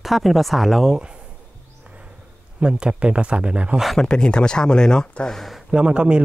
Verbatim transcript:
ถ้าเป็นปราสาทแล้วมันจะเป็นปราสาทแบบไหนเพราะว่ามันเป็นหินธรรมชาติหมดเลยเนาะใช่แล้วมันก็มี